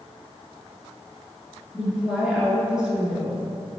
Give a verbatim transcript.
You fly out this window.